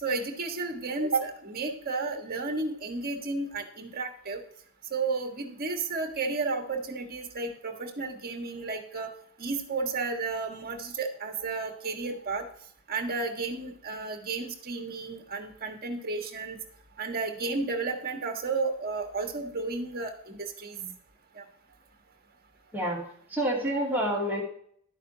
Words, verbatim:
So educational games make uh, learning engaging and interactive. So with this uh, career opportunities like professional gaming, like uh, esports are uh, merged as a career path, and uh, game uh, game streaming and content creations and uh, game development also uh, also growing uh, industries. Yeah. Yeah. So as you have uh,